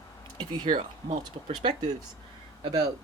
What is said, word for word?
if you hear multiple perspectives about